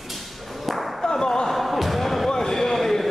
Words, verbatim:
Come on.